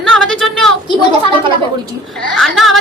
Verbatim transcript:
না আমাদের জন্য কি বলতে সারা বলছি আর না